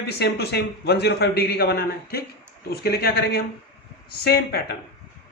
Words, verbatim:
भी same to same एक सौ पाँच डिग्री का बनाना है, ठीक। तो उसके लिए क्या करेंगे हम, सेम पैटर्न